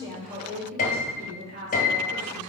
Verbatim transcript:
understand how everything is executed and ask what questions